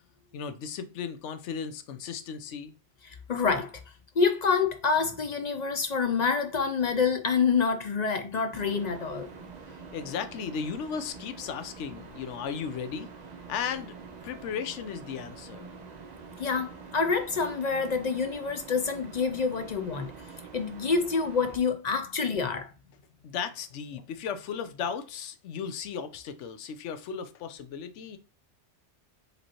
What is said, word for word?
You know, discipline, confidence, consistency. Right. You can't ask the universe for a marathon medal and not ra- not rain at all. Exactly. The universe keeps asking, you know, are you ready? And preparation is the answer. Yeah, I read somewhere that the universe doesn't give you what you want. It gives you what you actually are. That's deep. If you're full of doubts, you'll see obstacles. If you're full of possibility,